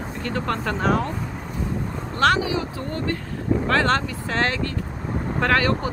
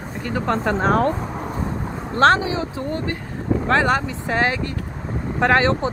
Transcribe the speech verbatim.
aqui do Pantanal, lá no YouTube. Vai lá, me segue, para eu poder